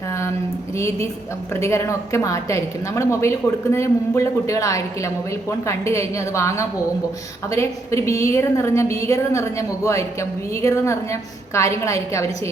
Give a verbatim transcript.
രീതി പ്രതികരണമൊക്കെ മാറ്റമായിരിക്കും. നമ്മൾ മൊബൈൽ കൊടുക്കുന്നതിന് മുമ്പുള്ള കുട്ടികളായിരിക്കില്ല മൊബൈൽ ഫോൺ കണ്ടു കഴിഞ്ഞ് അത് വാങ്ങാൻ പോകുമ്പോൾ അവരെ ഒരു ഭീകര നിറഞ്ഞ ഭീകരത നിറഞ്ഞ മുഖമായിരിക്കാം, ഭീകരത നിറഞ്ഞ കാര്യങ്ങളായിരിക്കും അവർ ചെയ്യുന്നത്.